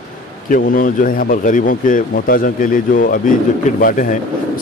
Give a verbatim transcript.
कि उन्होंने जो है यहाँ पर गरीबों के मोहताजों के लिए जो अभी जो किट बांटे हैं